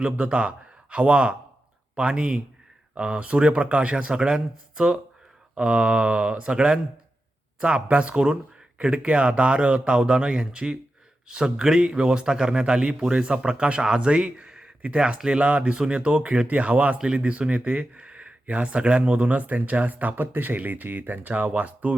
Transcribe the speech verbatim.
उपलब्धता, हवा, पाणी, सूर्यप्रकाश ह्या सगळ्यांचं सगळ्यांचा अभ्यास करून खिडक्या, दारं, तावदानं ह्यांची सगळी व्यवस्था करण्यात आली. पुरेसा प्रकाश आजही तिथे असलेला दिसून येतो, खेळती हवा असलेली दिसून येते. ह्या सगळ्यांमधूनच त्यांच्या स्थापत्यशैलीची, त्यांच्या वास्तू